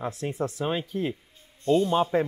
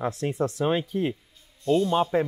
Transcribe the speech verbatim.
a sensação é que ou o mapa é